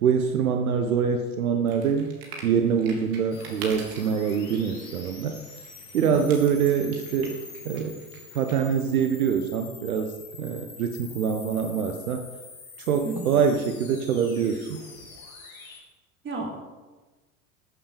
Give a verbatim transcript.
Bu enstrümanlar zor enstrümanlar değil. Yerine vurduğunda güzel tını alabildiğim enstrümanlar. Biraz da böyle işte e, pattern izleyebiliyorsam, biraz e, ritim kullanma varsa çok kolay bir şekilde çalabiliyorsun. Ya